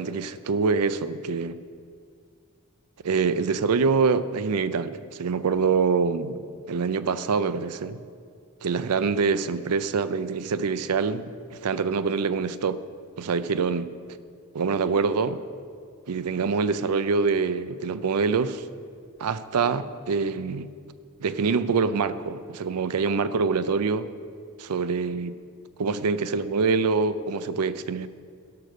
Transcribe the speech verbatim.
dices tú es eso, que eh, el desarrollo es inevitable. O sea, yo me acuerdo el año pasado, me parece, que las grandes empresas de inteligencia artificial estaban tratando de ponerle como un stop. O sea, dijeron, pongámonos de acuerdo y detengamos el desarrollo de, de los modelos hasta eh, definir un poco los marcos. O sea, como que haya un marco regulatorio sobre cómo se tienen que hacer los modelos, cómo se puede experimentar.